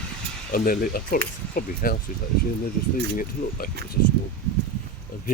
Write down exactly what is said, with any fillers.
And they're li- probably houses actually, and they're just leaving it to look like it was a school.